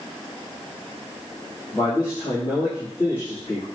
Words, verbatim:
By this time, Malek had finished his paper.